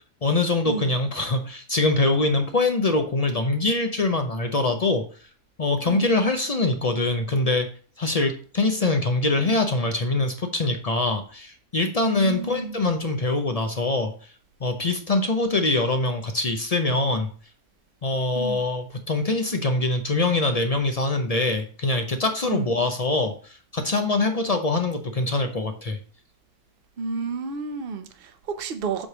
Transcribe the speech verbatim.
어느 정도 음. 그냥 지금 배우고 있는 포핸드로 공을 넘길 줄만 알더라도 어, 경기를 할 수는 있거든. 근데 사실 테니스는 경기를 해야 정말 재밌는 스포츠니까 일단은 포핸드만 좀 배우고 나서 어, 비슷한 초보들이 여러 명 같이 있으면 음. 어, 보통 테니스 경기는 두 명이나 네 명이서 하는데 그냥 이렇게 짝수로 모아서 같이 한번 해보자고 하는 것도 괜찮을 것 같아. 음. 혹시 너